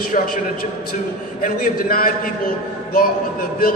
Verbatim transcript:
structure to, to and we have denied people the ability